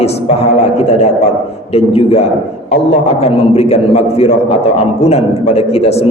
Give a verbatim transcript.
pahala kita dapat, dan juga Allah akan memberikan maghfirah atau ampunan kepada kita semua.